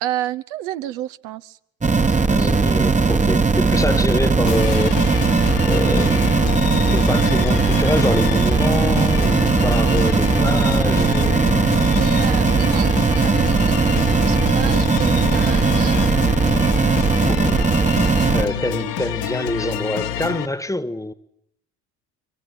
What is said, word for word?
Heu, une quinzaine de jours, je pense. OK. Tu es plus attiré par, heu heu, le patrimoine culturel, genre les monuments ou par, heu, les plages, heu? Heu, non, ça va être, heu, plus plage, paysage. OK. Heu, tu aimes tu aimes bien les endroits calmes, nature ou?